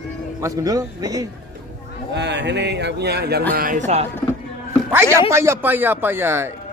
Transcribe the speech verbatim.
Mas Gundul, ini. Nah, ini yang punya Yarma Esa. Payah, payah, payah, payah.